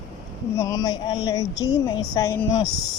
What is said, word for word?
Yung mga may allergy, may sinus